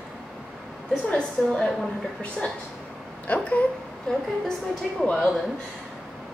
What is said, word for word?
This one is still at one hundred percent. Okay. Okay, this might take a while then.